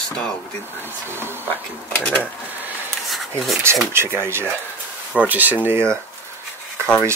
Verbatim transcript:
style, didn't they, back in the day? And, uh, here's a little temperature gauger. Roger's in the uh, car.